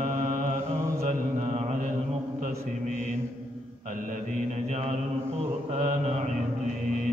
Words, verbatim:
أنزلنا على المقتسمين الذين جعلوا القرآن عضين